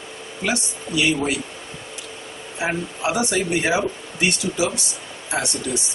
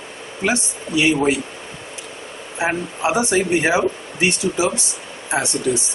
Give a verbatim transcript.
plus A Y, and other side we have these two terms as it is.